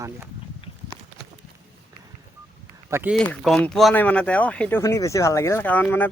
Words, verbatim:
বাকী গম পোৱা নাই মানে তেওঁ সেইটো শুনি বেছি ভাল লাগিল কাৰণ মানে